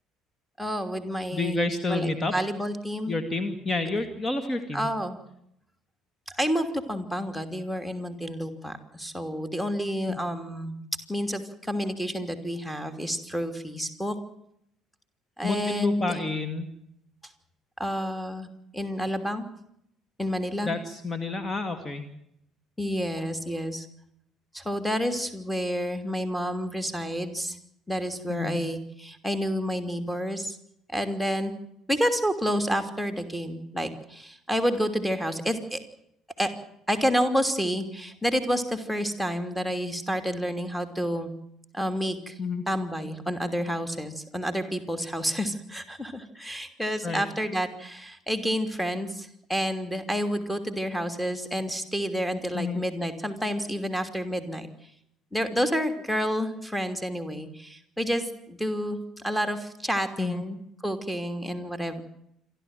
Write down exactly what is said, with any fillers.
Oh, with Do you my guys still volley- meet up? volleyball Your team. team? Yeah, your all of your team. Oh, I moved to Pampanga. They were in Muntinlupa. So the only um, means of communication that we have is through Facebook and Muntinlupa in uh, in Alabang, in Manila. that's Manila. Ah, okay. Yes, yes. So that is where my mom resides. That is where Mm. I I knew my neighbors, and then we got so close after the game. Like I would go to their house. It, it, eh, I can almost say that it was the first time that I started learning how to uh, make Mhm. tambay on other houses, on other people's houses. Because Right. after that, I gained friends and I would go to their houses and stay there until like Mhm. midnight, sometimes even after midnight. There, those are girl friends anyway. We just do a lot of Mhm. chatting, cooking, and whatever.